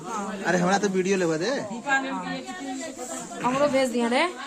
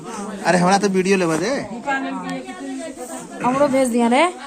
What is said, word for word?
अरे हमरा तो वीडियो लेवा दे, हमरो भेज दिया रे।